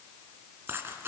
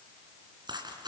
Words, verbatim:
(no speech)